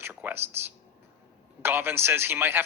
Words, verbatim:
requests. Govan says he might have